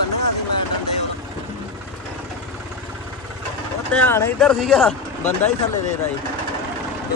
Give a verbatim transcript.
ਉਹ ਧਿਆਨ ਇੱਧਰ ਸੀਗਾ, ਬੰਦਾ ਹੀ ਥੱਲੇ ਦੇ ਦਾ